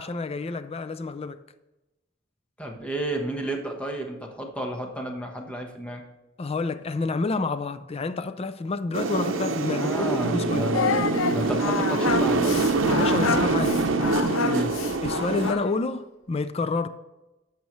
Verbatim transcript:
عشان انا جاي لك بقى لازم اغلبك. طب ايه، مين اللي يبدأ؟ طيب انت تحطه ولا احط انا دماغ حد لعيب في دماغي؟ هقول لك احنا نعملها مع بعض، يعني انت حط لاعب في دماغك دلوقتي وانا احط لاعب في دماغي ونحط كل اه سؤال. ده ده انت بتحط التاتش بتاعك. يا باشا بس في حاجه، ماشي. السؤال اللي انا اقوله ما يتكرر.